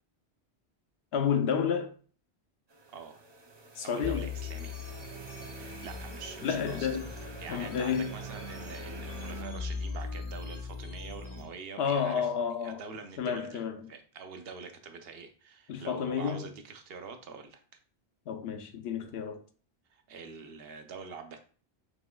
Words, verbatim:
أول دولة. اه. اول دولة السعودية. اسلامية. لا مش مش لا الوسط. ده. يعني انت ده عندك هي. مثلا ال- ال- الخلفاء الراشدين، بعد كده الدولة الفاطمية والأموية، وكده اه عارف اه اه اه دولة من الدول تمام دي. تمام. أول دولة كتبتها ايه؟ لو عاوز الفاطمية. اديك اختيارات اقول لك. طب ماشي اديني اختيارات. الدولة العباسية،